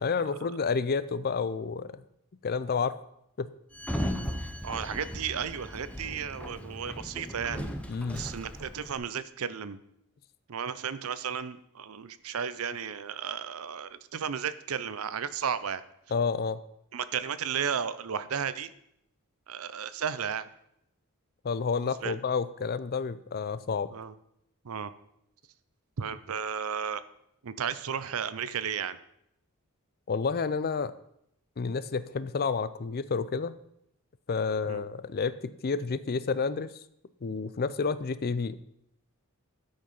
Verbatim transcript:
ايوه المفروض اريجاتو بقى والكلام ده عارفه. اه الحاجات دي، ايوه الحاجات دي ب- بسيطة يعني. امم. بس انك تفهم ازاي تتكلم. وانا فهمت مثلا، أنا مش مش عايز يعني آه، تفهم ازاي تتكلم حاجات صعبة يعني. اه اه. اما الكلمات اللي هي لوحدها دي آه، سهلة يعني اللي هو بالنسبة النحو لي. بقى والكلام ده بيبقى صعب. اه. اه. طيب آه، انت عايز تروح امريكا ليه يعني؟ والله يعني انا من الناس اللي بتحب تلعب على الكمبيوتر وكده، مم. فلعبت كتير جي تي اي سان اندريس وفي نفس الوقت جي تي اي في.